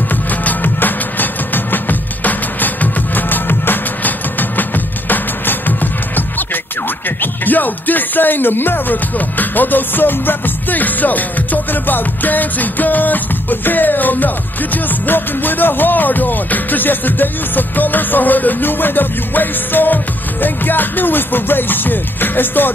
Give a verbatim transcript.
Yo, this ain't America, although some rappers think so. Talking about gangs and guns, but hell no. You're just walking with a heart on. Cause yesterday you saw colors, I heard a new N W A song and got new inspiration and started